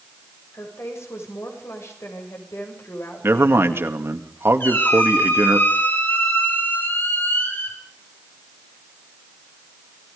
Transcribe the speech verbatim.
Her face was more flushed than it had been throughout. Never mind, gentlemen. I'll give Cordy a dinner.